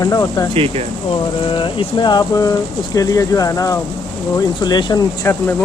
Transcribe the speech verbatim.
ठंडा होता है। ठीक है। और इसमें आप उसके लिए जो है ना वो इंसुलेशन छत में